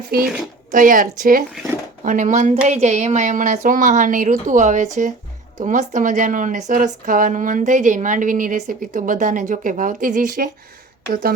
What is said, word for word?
તૈયાર છે અને મન થઈ જાય એમાં હમણાં ચોમાહાની ઋતુ આવે છે તો મસ્ત મજાનું અને સરસ ખાવાનું મન થઈ જાય. માંડવીની રેસીપી તો બધાને જોકે ભાવતી જ હશે તો તમે